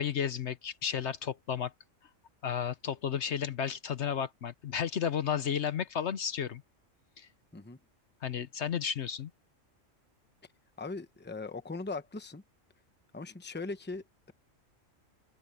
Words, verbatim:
gezmek, bir şeyler toplamak, e, topladığım şeylerin belki tadına bakmak, belki de bundan zehirlenmek falan istiyorum. Hı hı. Hani sen ne düşünüyorsun? Abi e, o konuda haklısın. Ama şimdi şöyle ki